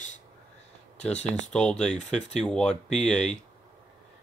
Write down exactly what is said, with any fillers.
Just installed a fifty watt B A